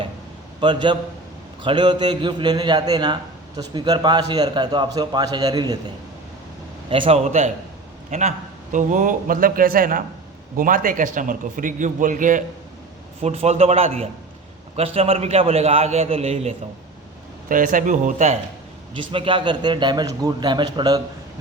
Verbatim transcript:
पर जब खड़े होते गिफ्ट लेने जाते हैं ना तो स्पीकर पाँच हज़ार का है तो आपसे वो पाँच हज़ार ही लेते हैं, ऐसा होता है है ना। तो वो मतलब कैसा है ना, घुमाते हैं कस्टमर को, फ्री गिफ्ट बोल के फुटफॉल तो बढ़ा दिया, कस्टमर भी क्या बोलेगा, आ गया तो ले ही लेता हूँ। तो ऐसा भी होता है जिसमें क्या करते हैं, डैमेज गुड, डैमेज प्रोडक्ट